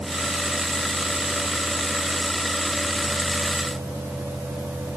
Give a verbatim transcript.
(no speech)